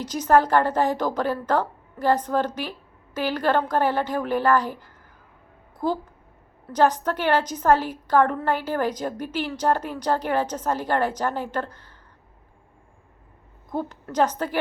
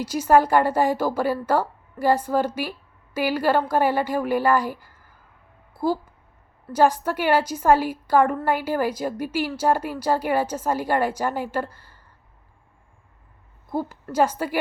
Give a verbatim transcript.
हिची साल काढत आहे तोपर्यंत गॅसवरती तेल गरम करायला ठेवलेलं आहे. खूप जास्त केळाची साली काढून नाही ठेवायची, अगदी तीन चार तीन चार केळाच्या साली काढायच्या, नाहीतर खूप जास्त